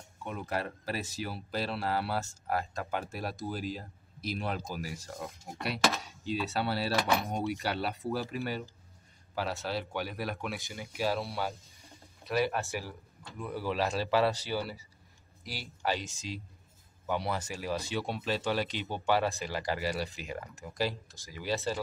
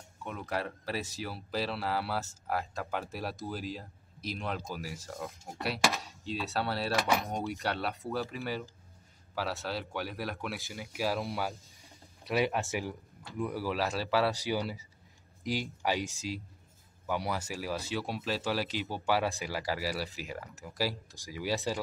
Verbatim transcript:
colocar presión, pero nada más a esta parte de la tubería y no al condensador, ¿ok? Y de esa manera vamos a ubicar la fuga primero para saber cuáles de las conexiones quedaron mal, hacer luego las reparaciones y ahí sí vamos a hacerle vacío completo al equipo para hacer la carga del refrigerante, ¿ok? Entonces yo voy a hacer